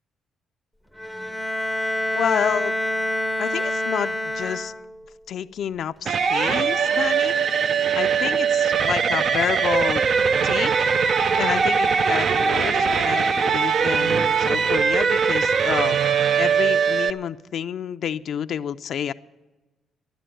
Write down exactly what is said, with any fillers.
Well, I think it's not just taking up space, Danny. I think it's like a verbal tick, and I think it got worse when we live in South Korea because uh, every minimum thing they do, they will say